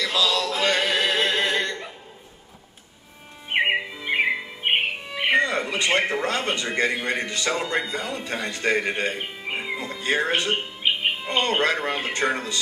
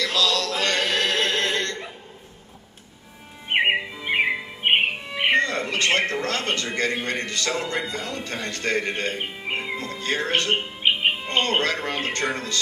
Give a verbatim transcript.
Yeah, it looks like the Robins are getting ready to celebrate Valentine's Day today. What year is it? Oh, right around the turn of the